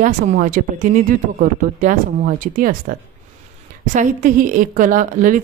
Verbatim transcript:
त्या समूहाचे प्रतिनिधित्व करतो त्या समूहाची ती असतात. साहित्य ही एक कला ललित